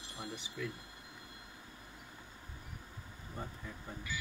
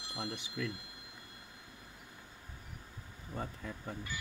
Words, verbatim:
on the screen. What happened?